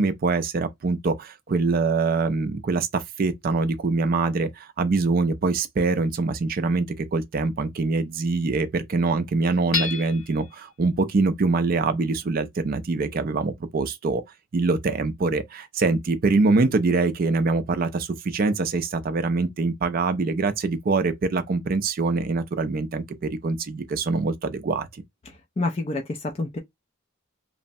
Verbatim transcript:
Come può essere appunto quel mhmm, quella staffetta, no, di cui mia madre ha bisogno e poi spero insomma sinceramente che col tempo anche i miei zii e perché no anche mia nonna diventino un pochino più malleabili sulle alternative che avevamo proposto illo tempore. Senti, per il momento direi che ne abbiamo parlato a sufficienza, sei stata veramente impagabile, grazie di cuore per la comprensione e naturalmente anche per i consigli che sono molto adeguati. Ma figurati, è stato un pe